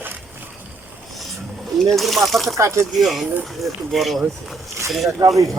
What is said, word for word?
লেজের মাথাটা কাটে দিয়ে হলে একটু বড় হয়েছে।